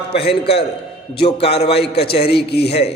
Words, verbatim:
पहनकर जो कार्रवाई कचहरी की है,